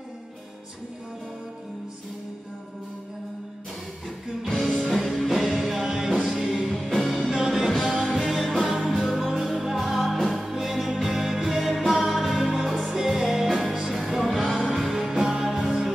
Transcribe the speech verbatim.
숨겨박힌 세다 보면 가끔 웃을 때가 있지. 너네가 내 맘도 몰라. 왜는 내게 말을 못해. 싶어